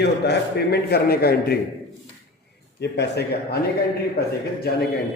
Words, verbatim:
ये होता है पेमेंट करने का एंट्री, ये पैसे के आने का एंट्री, पैसे के जाने का एंट्री।